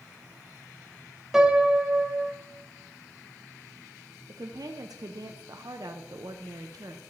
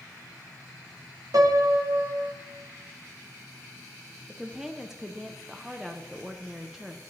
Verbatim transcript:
The companions could dance the heart out of the ordinary Turk.